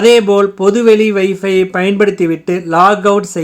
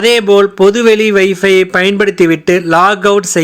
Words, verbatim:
அதேபோல் பொதுவெளி வைஃபையை பயன்படுத்திவிட்டு log out செய்ய